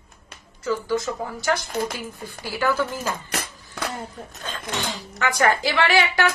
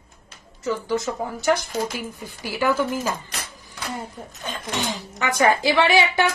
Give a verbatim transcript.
চোদ্দশো পঞ্চাশ fourteen fifty, এটাও তো মিনা। আচ্ছা, এবারে একটা